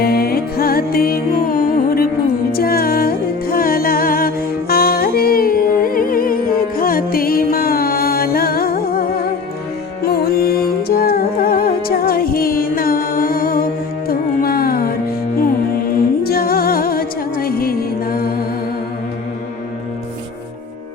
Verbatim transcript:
এক হাতে মোর পূজার থালা আরে হাতে মালা মন যা চাহে না তোমার মন যা চাহে না।